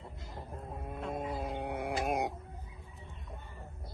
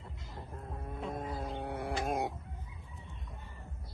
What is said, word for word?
(no speech)